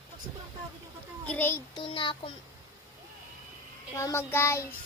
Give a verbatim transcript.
Sobrang pagod yung katawan. Grade two na ako. Mama guys.